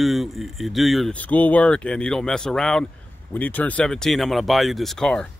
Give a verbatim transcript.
you, you do your schoolwork and you don't mess around, when you turn seventeen, I'm gonna buy you this car.